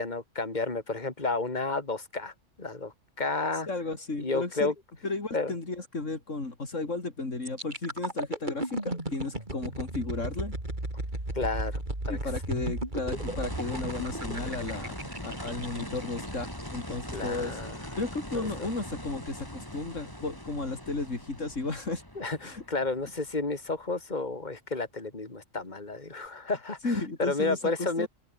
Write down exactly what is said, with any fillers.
no cambiarme, por ejemplo, a una dos K. La Sí, dos K, algo así, yo pero, creo, sería- pero igual pero tendrías que ver con, o sea, igual dependería, porque si tienes tarjeta gráfica, tienes que como configurarla claro, y para que, para s- que dé, para, para que dé una buena señal a la, a- al monitor dos K, entonces todo eso. claro, Pero creo que uno, entonces, uno se como que se acostumbra, po- como a las teles viejitas igual. claro, no sé si en mis ojos o es que la tele misma está mala, digo. Sí, Pero entonces uno mira, se por eso, mi- acostumbra.